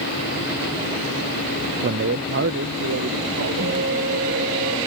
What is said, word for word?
When they imparted